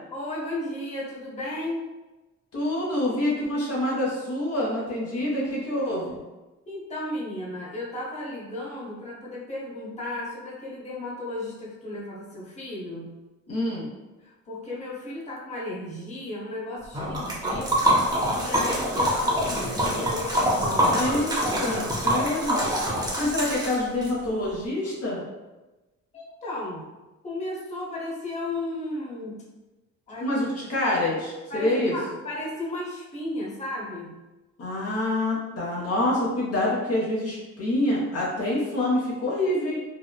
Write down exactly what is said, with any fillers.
Oi, bom dia, tudo bem? Tudo, vi aqui uma chamada sua, não atendida, o que que houve? Então, menina, eu tava ligando para poder perguntar sobre aquele dermatologista que tu levava seu filho, Hum, porque meu filho tá com alergia, um negócio esquisito, e aí eu tô esquisita, eu tô mal. eita, sério? Mas será que é caso de dermatologista? Então, começou, parecia um. Tipo Ai, umas urticárias? Seria parecia uma, isso? parecia uma espinha, sabe? Ah, tá. Nossa, cuidado, porque às vezes espinha até inflama, ficou horrível, hein?